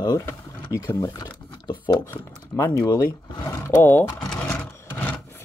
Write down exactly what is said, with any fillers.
mode, you can lift the forks manually, or